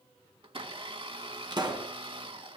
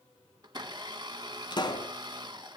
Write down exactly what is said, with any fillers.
(no speech)